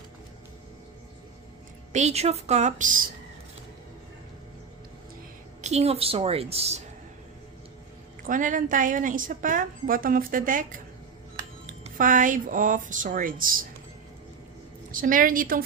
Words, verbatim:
Page of Cups, King of Swords. Kuha na lang tayo ng isa pa. Bottom of the deck, Five of Swords. So, meron ditong